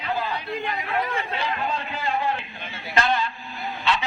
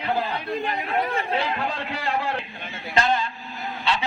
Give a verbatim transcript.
খাবার এই খাবার খেয়ে আবার তারা